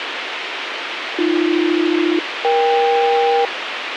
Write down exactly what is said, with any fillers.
(no speech)